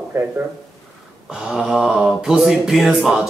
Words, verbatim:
Okay, sir. Ah, pussy penis 嘛。